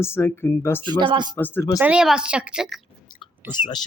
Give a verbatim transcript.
Sakın bastır bastır bas. bastır bastır. Nereye basacaktık? Bastır aşağı.